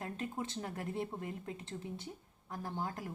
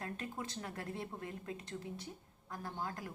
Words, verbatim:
తండ్రి కూర్చున్న గదివైపు వేలు పెట్టి చూపించి అన్న మాటలు